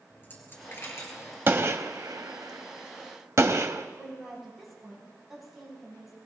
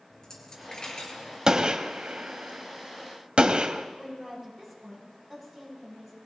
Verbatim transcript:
When you arrive at this point, abstain from Facebook.